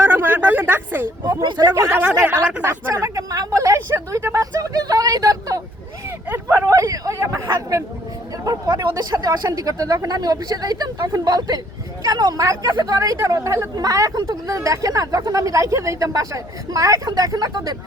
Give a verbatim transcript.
মা বলে এসে দুইটা বাচ্চা ওকে জড়াই ধরতো। এরপর ওই ওই আমার হাজবেন্ড এরপর পরে ওদের সাথে অশান্তি করতো। যখন আমি অফিসে যাইতাম তখন বলতে কেন মার কাছে জড়াই ধরো, তাহলে মা এখন তো দেখে না। যখন আমি রাইখে যাইতাম বাসায়, মা এখন দেখে না তোদের।